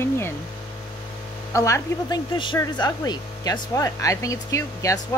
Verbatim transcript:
opinion. A lot of people think this shirt is ugly. Guess what? I think it's cute. Guess what?